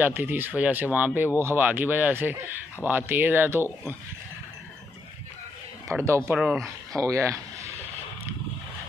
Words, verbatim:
जाती थी, इस वजह से वहाँ पे वो हवा की वजह से, हवा तेज़ है तो पर्दा ऊपर हो गया है।